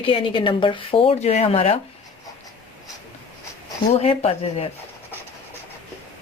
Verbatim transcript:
यानी कि number four जो है हमारा वो है पॉजिटिव।